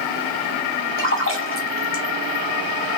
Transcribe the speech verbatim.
(no speech)